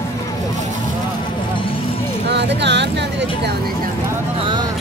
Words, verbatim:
ആ അത് കാറിനകത്ത് വെച്ചിട്ടാ വന്നേച്ചാ. ആ